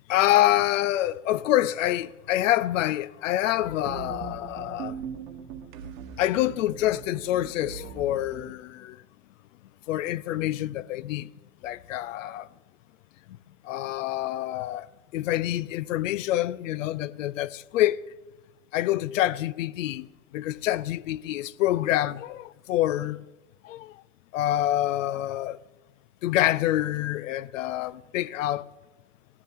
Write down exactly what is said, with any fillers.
Uh, of course, I I have my I have uh, I go to trusted sources for for information that I need. Like uh, uh, if I need information, you know that, that that's quick, I go to ChatGPT because ChatGPT is programmed for uh, to gather and um, pick out